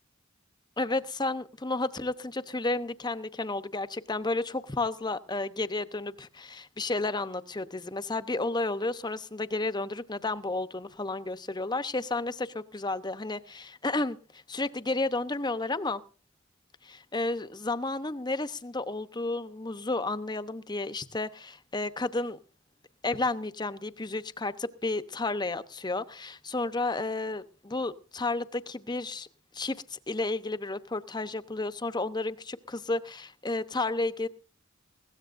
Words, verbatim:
Evet, sen bunu hatırlatınca tüylerim diken diken oldu gerçekten. Böyle çok fazla e, geriye dönüp bir şeyler anlatıyor dizi. Mesela bir olay oluyor, sonrasında geriye döndürüp neden bu olduğunu falan gösteriyorlar. Şey sahnesi de çok güzeldi. Hani sürekli geriye döndürmüyorlar ama e, zamanın neresinde olduğumuzu anlayalım diye işte e, kadın evlenmeyeceğim deyip yüzüğü çıkartıp bir tarlaya atıyor. Sonra e, bu tarladaki bir çift ile ilgili bir röportaj yapılıyor. Sonra onların küçük kızı e, tarlaya